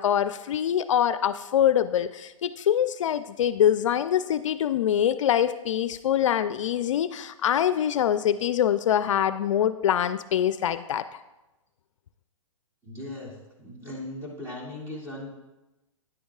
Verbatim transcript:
or free or affordable. It feels like they designed the city to make life peaceful and easy. I wish our cities also had more planned space like that. Yes, and the planning is